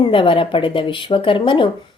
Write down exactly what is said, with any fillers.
ವರ ಪಡೆದ ವಿಶ್ವಕರ್ಮನು